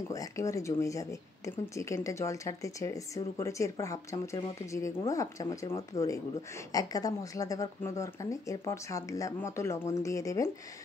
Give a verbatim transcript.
একেবারে জমে যাবে। দেখুন চিকেনটা জল ছাড়তে শুরু করেছে। এরপর হাফ চামচের মতো জিরে গুঁড়ো, হাফ চামচের মতো দই গুঁড়ো, এক গাদা মশলা দেওয়ার কোনো দরকার নেই। এরপর স্বাদ মতো লবণ দিয়ে দেবেন।